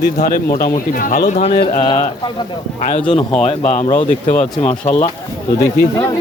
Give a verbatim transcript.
নদীর ধারে মোটামুটি ভালো ধানের আয়োজন হয় বা আমরাও দেখতে পাচ্ছি মাশাআল্লাহ। তো দেখি